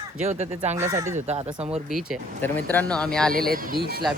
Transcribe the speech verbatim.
जे होतं ते चांगल्यासाठीच होतं. आता समोर बीच आहे. तर मित्रांनो आम्ही आलेले आहेत बीचला